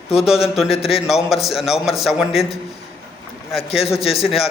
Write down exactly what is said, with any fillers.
two thousand twenty three November November seventeenth case వచ్చేసి